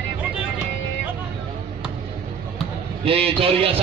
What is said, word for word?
ये चौरिया